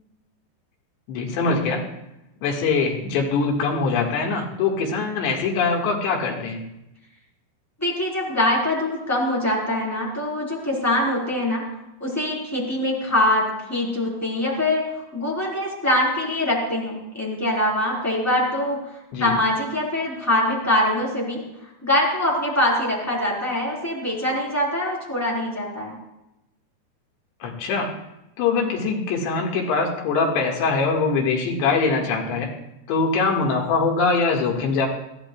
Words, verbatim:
जी, समझ गया। वैसे जब दूध कम हो जाता है ना, तो किसान ऐसी गायों का क्या करते हैं? देखिए, जब गाय का दूध कम हो जाता है ना, तो जो किसान होते हैं ना, उसे खेती में खाद, खेत जोतने या फिर गोबर गैस प्लांट के लिए रखते हैं। इनके अलावा कई बार तो जी, सामाजिक या फिर धार्मिक कारणों से भी गाय को अपने पास ही रखा जाता है, उसे बेचा नहीं जाता है और छोड़ा नहीं जाता है। अच्छा। तो अगर किसी किसान के पास थोड़ा पैसा है और वो विदेशी गाय लेना चाहता है, तो क्या मुनाफा होगा या जोखिम ज़्यादा?